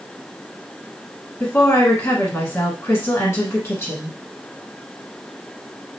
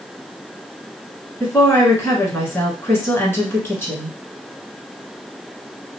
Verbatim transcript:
Before I recovered myself, Crystal entered the kitchen.